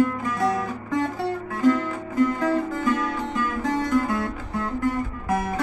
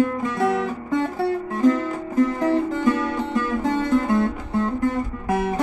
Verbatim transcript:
(no speech)